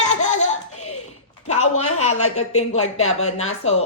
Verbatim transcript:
Kyle one had like a thing like that, but not so